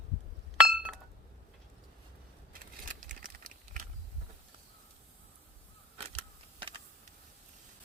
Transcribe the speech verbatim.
(no speech)